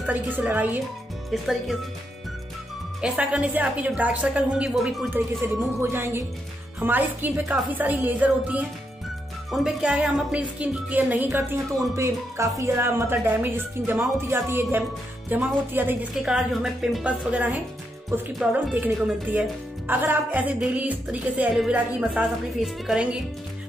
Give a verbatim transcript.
इस तरीके से लगाइए, इस तरीके से। ऐसा करने से आपकी जो डार्क सर्कल होंगी वो भी पूरी तरीके से रिमूव हो जाएंगे। हमारी स्किन पे काफी सारी लेजर होती हैं, उन पे क्या है हम अपनी स्किन की केयर नहीं करते हैं तो उन पे काफी ज्यादा मतलब डैमेज स्किन जमा होती जाती है जमा होती जाती है जिसके कारण जो हमें पिंपल्स वगैरह हैं उसकी प्रॉब्लम देखने को मिलती है। अगर आप ऐसे डेली इस तरीके से एलोवेरा की मसाज अपने फेस पे करेंगे